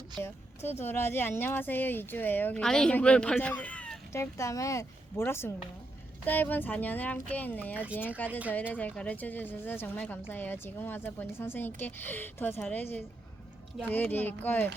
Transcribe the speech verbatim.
투 도라지 안녕하세요 이주예요. 아니 왜 발... 짧, 짧다면 뭐라 쓴 거야? 짧은 사 년을 함께했네요. 지금까지 저희를 잘 가르쳐주셔서 정말 감사해요. 지금 와서 보니 선생님께 더 잘해드릴 걸